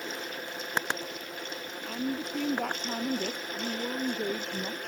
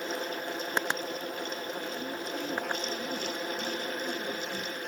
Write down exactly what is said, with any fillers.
I'm between that time and this, and we're engaged next.